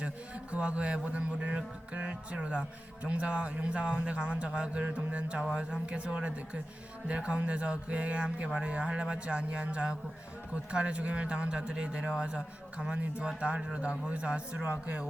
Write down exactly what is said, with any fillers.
그와 그의 모든 무리를 끌지로다. 용사, 용사 가운데 강한 자가 그를 돕는 자와 함께 수월에 그 늘 가운데서 그에게 함께 말하여 할례 받지 아니한 자 곧 칼에 죽임을 당한 자들이 내려와서 가만히 누웠다 하리로다. 거기서 아수르와 그의